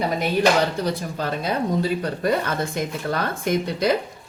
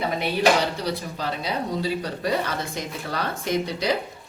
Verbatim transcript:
நம்ம நெய்யில் வறுத்து வச்சோம் பாருங்கள் முந்திரி பருப்பு, அதை சேர்த்துக்கலாம். சேர்த்துட்டு